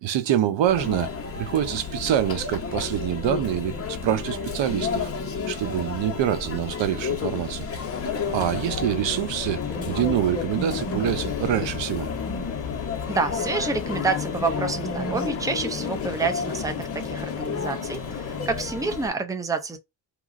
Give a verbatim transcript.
Если тема важная, приходится специально искать последние данные или спрашивать у специалистов, чтобы не опираться на устаревшую информацию. А есть ли ресурсы, где новые рекомендации появляются раньше всего? Да, свежие рекомендации по вопросам здоровья чаще всего появляются на сайтах таких организаций, как Всемирная организация